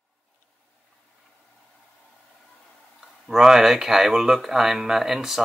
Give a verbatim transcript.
Right, okay, well look, I'm uh, inside